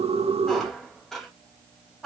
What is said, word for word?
(no speech)